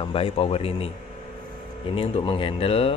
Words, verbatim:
tambahi power ini. Ini untuk menghandle